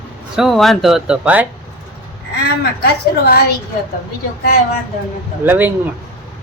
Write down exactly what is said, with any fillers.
શું વાંધો હતો ભાઈ? આમાં કચરો આવી ગયો તો, બીજો કાંઈ વાંધો નતો. લવિંગમાં